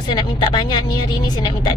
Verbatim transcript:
Saya nak minta banyak ni hari ni. Saya nak minta